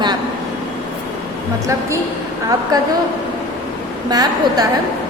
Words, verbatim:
map, मतलब कि आपका जो मैप होता है